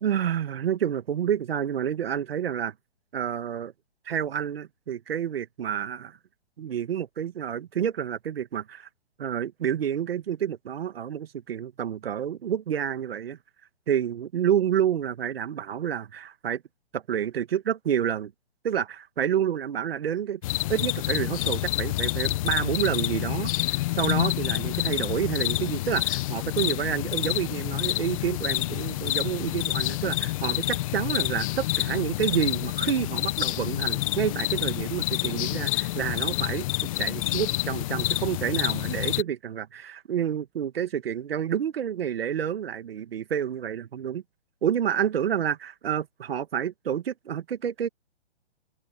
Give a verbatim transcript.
Ờ, nói chung là cũng không biết làm sao, nhưng mà nếu như anh thấy rằng là ờ, theo anh á, thì cái việc mà diễn một cái ờ, thứ nhất là là cái việc mà ờ, biểu diễn cái tiết mục đó ở một cái sự kiện tầm cỡ quốc gia như vậy á, thì luôn luôn là phải đảm bảo là phải tập luyện từ trước rất nhiều lần, tức là phải luôn luôn đảm bảo là đến cái ít nhất là phải rehearsal chắc phải phải phải ba bốn lần gì đó, sau đó thì là những cái thay đổi hay là những cái gì, tức là họ phải có nhiều variant, giống ý em nói, ý kiến của em cũng, cũng giống ý kiến của anh đó. Tức là họ phải chắc chắn rằng là tất cả những cái gì mà khi họ bắt đầu vận hành ngay tại cái thời điểm mà sự kiện diễn ra là nó phải chạy suốt trăm trăm, chứ không thể nào mà để cái việc rằng là ừ, cái sự kiện trong đúng cái ngày lễ lớn lại bị bị fail như vậy là không đúng. Ủa nhưng mà anh tưởng rằng là ờ, họ phải tổ chức ờ, cái cái cái